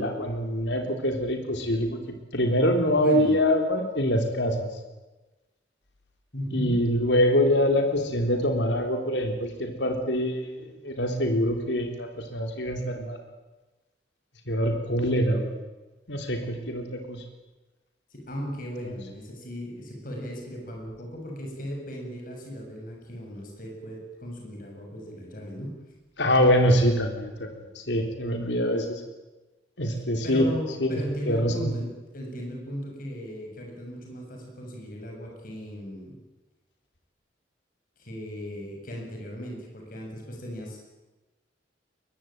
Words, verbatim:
En una época eso era imposible porque primero no había agua en las casas y luego ya la cuestión de tomar agua por ahí en cualquier parte era seguro que la persona se iba a enfermar, se iba a dar cólera, no sé, cualquier otra cosa. Sí, aunque bueno, ese sí, sí podría discreparlo un poco porque es que depende de la ciudad en la que uno esté, puede consumir agua pues de la llave, ¿no? Ah, bueno, sí, también, también. Sí, se me olvida a veces. Este, sí, Pero, pero sí, entiendo tienes el punto, en- razón. entiendo el punto que, que ahorita es mucho más fácil conseguir el agua que, mm, que, que anteriormente, porque antes pues tenías